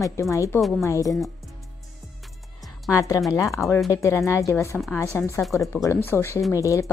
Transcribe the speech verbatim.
മറ്റുമായി പോകുമായിരുന്നു. മാത്രമല്ല അവളുടെ പിറന്നാൾ ദിവസം ആശംസാക്കുറിപ്പുകളും സോഷ്യൽ മീഡിയയിൽ